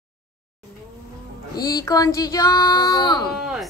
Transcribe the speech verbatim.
いい感じじゃん。